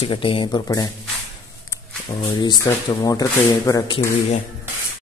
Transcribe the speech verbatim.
कटे यहीं पर पड़े हैं और इस तरफ जो मोटर तो यहीं पर रखी हुई है।